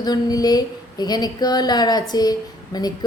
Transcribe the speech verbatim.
নিলে এখানে কালার আছে, মানে